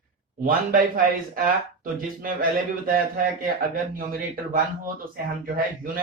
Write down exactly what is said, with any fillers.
one by five is a, तो जिसमें पहले भी बताया था कि अगर न्यूमरेटर वन हो तो उसे हम जो है यूनिट